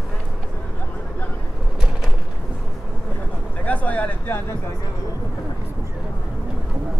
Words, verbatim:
Les gars sont allés bien,